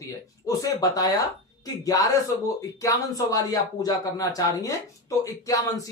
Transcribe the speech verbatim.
है। उसे बताया कि ग्यारह सौ इक्यावन सवारी आप पूजा करना चाह रही हैं तो इक्यावन